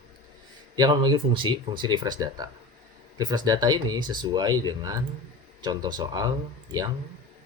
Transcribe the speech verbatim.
Dia akan memanggil fungsi, fungsi refresh data. Refresh data ini sesuai dengan contoh soal yang